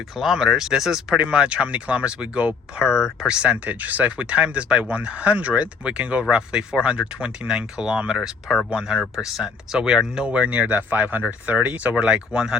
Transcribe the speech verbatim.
kilometers. This is pretty much how many kilometers we go per percentage. So if we time this by one hundred, we can go roughly four hundred twenty-nine kilometers per one hundred percent. So we are nowhere near that five hundred thirty. So we're like one hundred